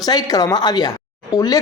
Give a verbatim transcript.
પ્રોત્સાહિત કરવામાં આવ્યા. ઉલ્લેખ